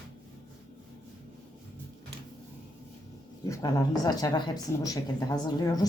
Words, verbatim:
Yufkalarımızı açarak hepsini bu şekilde hazırlıyoruz.